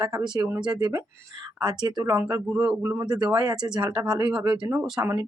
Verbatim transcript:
খাবে সেই অনুযায়ী দেবে। আর যেহেতু লঙ্কার গুঁড়ো ওগুলোর মধ্যে দেওয়াই আছে, ঝালটা ভালোই হবে, ওই জন্য সামান্য